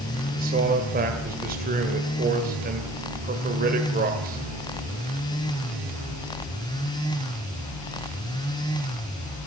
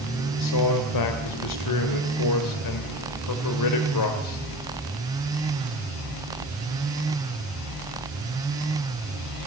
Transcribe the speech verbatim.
The soil back was bestrewn with porous and porphyritic rocks.